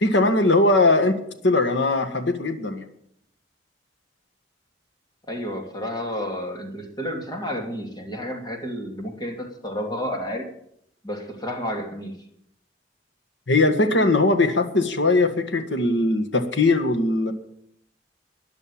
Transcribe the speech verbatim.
في كمان اللي هو انترستيلر، انا حبيته جدا يعني. ايوه بصراحه انترستيلر بصراحه ما عجبنيش، يعني دي حاجه من الحاجات اللي ممكن انت تستغربها انا عارف، بس بصراحه ما عجبنيش. هي الفكره ان هو بيحفز شويه فكره التفكير وال...